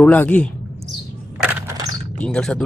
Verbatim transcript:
lagi tinggal satu